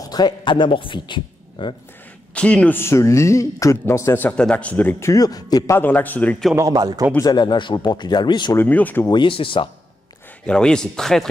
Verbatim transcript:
portrait anamorphique, hein, qui ne se lit que dans un certain axe de lecture et pas dans l'axe de lecture normal. Quand vous allez à National Portrait Gallery, sur le mur, ce que vous voyez, c'est ça. Et alors, vous voyez, c'est très, très